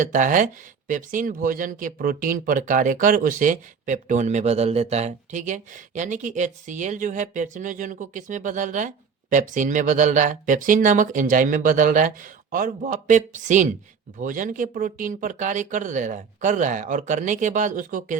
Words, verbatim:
देता है, पेप्सिन भोजन के प्रोटीन पर कार्य कर उसे पेप्टोन में बदल देता है। ठीक है, यानी कि एच सी एल जो है पेप्सिनोजन को किस में बदल रहा है, पेप्सिन में बदल रहा है, पेप्सिन नामक एंजाइम में बदल रहा है, और वह पेप्सिन भोजन के प्रोटीन पर कार्य कर दे रहा है कर रहा है और करने के बाद उसको